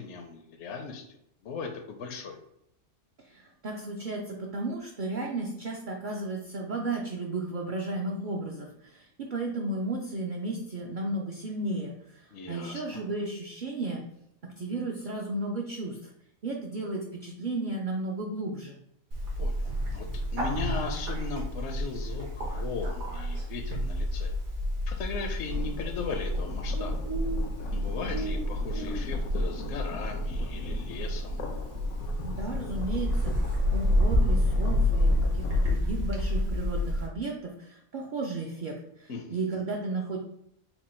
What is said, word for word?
и реальностью бывает такой большой? Так случается потому, что реальность часто оказывается богаче любых воображаемых образов, и поэтому эмоции на месте намного сильнее. А еще Ясно. живые ощущения активируют сразу много чувств, и это делает впечатление намного глубже. Понял. Вот меня особенно поразил звук волн и ветер на лице. Фотографии не передавали этого масштаба. Бывает ли похожий эффект с горами или лесом? Да, разумеется, у гор, лесов и каких-то других больших природных объектов похожий эффект. И Мгм. когда ты наход-